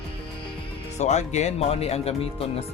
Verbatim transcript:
So again, mao ni ang gamiton nga